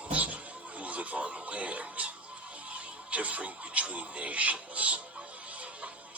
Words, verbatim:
who live on land, differing between nations.